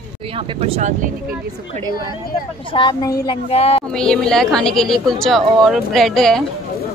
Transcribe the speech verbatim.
तो यहाँ पे प्रसाद लेने के लिए सब खड़े हुए हैं। प्रसाद नहीं लंगर। हमें ये मिला है खाने के लिए, कुलचा और ब्रेड है।